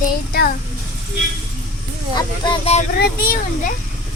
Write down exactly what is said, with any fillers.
കേട്ടോ. അപ്പൊ പ്രതി ഉണ്ട്.